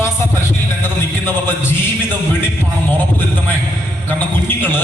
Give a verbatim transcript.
പരിശീലന രംഗത്ത് നിൽക്കുന്നവരുടെ ജീവിതം വെടിപ്പാണെന്ന് ഉറപ്പുവരുത്തണേ. കാരണം കുഞ്ഞുങ്ങള്